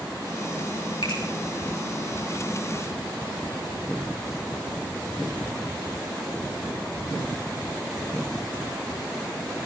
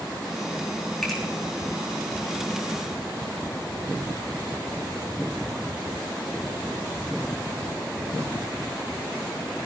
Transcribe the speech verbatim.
(no speech)